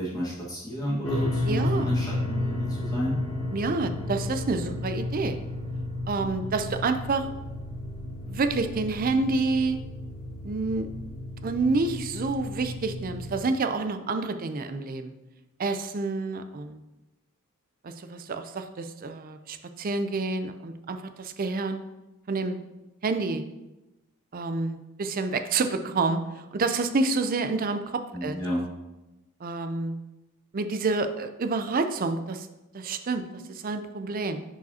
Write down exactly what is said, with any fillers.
Vielleicht mal Spaziergang oder so zu machen, Ja. anstatt im Handy zu sein? Ja, das ist 'ne super Idee. Ähm, dass du einfach wirklich den Handy n nicht so wichtig nimmst. Da sind ja auch noch andere Dinge im Leben. Essen und weißt du, was du auch sagtest, äh, spazieren gehen und einfach das Gehirn von dem Handy, ähm, bisschen wegzubekommen und dass das nicht so sehr in deinem Kopf Hm, ist. ja. Ähm, mit dieser, äh, Überreizung, das das stimmt, das ist ein Problem.